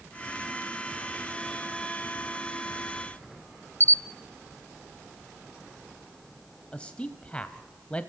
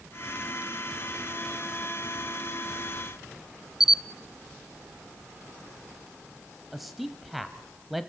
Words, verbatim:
A steep path led